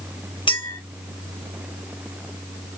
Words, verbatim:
(no speech)